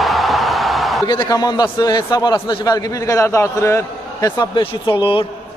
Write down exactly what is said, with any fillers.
Bölgədə komandası hesab arasındakı fərqi bir qədər də artırır. Hesab beş üç olur.